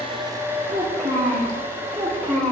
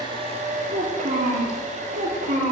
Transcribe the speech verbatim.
Okay. Okay.